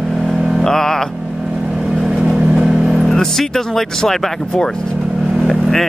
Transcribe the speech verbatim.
Uh, the seat doesn't like to slide back and forth. And